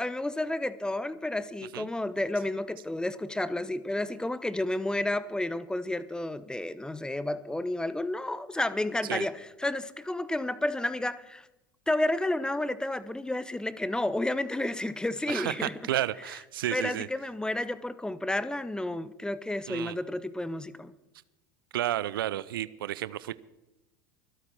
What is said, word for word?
A mí me gusta el reguetón, pero así Ujú. como de lo mismo que tú, de escucharlo así, pero así como que yo me muera por ir a un concierto de, no sé, Bad Bunny o algo, no, o sea, me Sí. encantaría. O sea, no es que como que una persona amiga, te voy a regalar una boleta de Bad Bunny y yo voy a decirle que no, obviamente le voy a decir que sí. Claro, sí, Pero sí, así sí. que me muera yo por comprarla, no, creo que soy más de Mm, otro tipo de música. claro, claro. Y por ejemplo, fui,